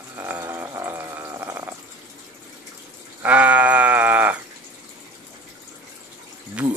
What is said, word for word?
Ah. Ah.